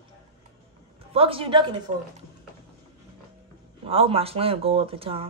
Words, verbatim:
Fuck is you ducking it for? I hope my slam go up in time.